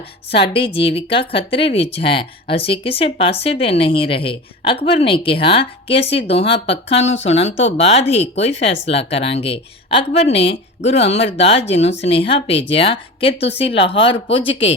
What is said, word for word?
ਸਾਡੀ ਜੀਵਿਕਾ ਖਤਰੇ ਵਿੱਚ ਹੈ। ਅਸੀਂ ਕਿਸੇ ਪਾਸੇ ਦੇ ਨਹੀਂ ਰਹੇ। ਅਕਬਰ ਨੇ ਕਿਹਾ ਕਿ ਅਸੀਂ ਦੋਹਾਂ ਪੱਖਾਂ ਨੂੰ ਸੁਣਨ ਤੋਂ ਬਾਅਦ ਹੀ ਕੋਈ ਫੈਸਲਾ ਕਰਾਂਗੇ। ਅਕਬਰ ਨੇ ਗੁਰੂ ਅਮਰਦਾਸ ਜੀ ਨੂੰ ਸੁਨੇਹਾ ਭੇਜਿਆ ਕਿ ਤੁਸੀਂ ਲਾਹੌਰ ਪੁੱਜ ਕੇ